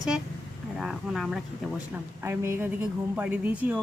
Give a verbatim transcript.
আর এখন আমরা খেতে বসলাম আর মেয়েকে দিকে ঘুম পাড়িয়ে দিয়েছি। ও